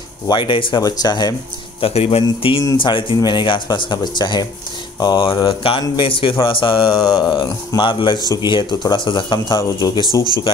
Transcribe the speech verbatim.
White ice का बच्चा है, तकरीबन तीन साढ़े तीन महीने के आसपास का बच्चा है और कान में इसके थोड़ा सा मार लग चुकी है, तो थोड़ा सा ज़ख्म था जो कि सूख चुका है।